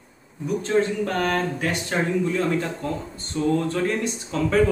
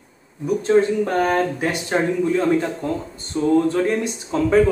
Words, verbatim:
Book charging बा desk charging বুলি আমি তাক কওঁ। সো যদি আমি কম্পেয়াৰ